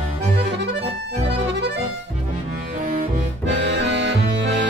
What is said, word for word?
(no speech)